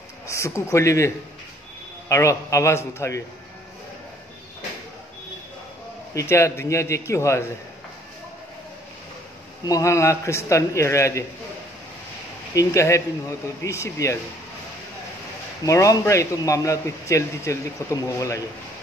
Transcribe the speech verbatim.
suku kholibe aro awaz uthabe ita dunya de ki hoa je mohana Christian area de inka happen ho to bishi dia je moram bra itu mamla to jaldi jaldi khatam hobo lage